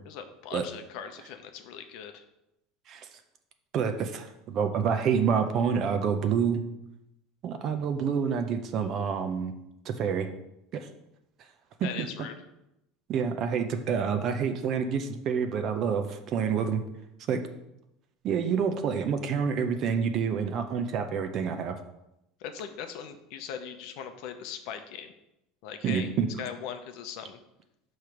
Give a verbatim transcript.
There's a bunch but, of cards of him that's really good. But if, if, I, if I hate my opponent, I'll go blue. I'll go blue and I get some um Teferi. That is rude. Yeah, I hate to, uh, I hate playing against Teferi, but I love playing with him. It's like, yeah, you don't play. I'm gonna counter everything you do, and I'll untap everything I have. That's like that's when you said you just want to play the spike game. Like, hey, this guy won because of some